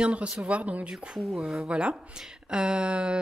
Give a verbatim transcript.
Je viens de recevoir, donc du coup, euh, voilà. Euh,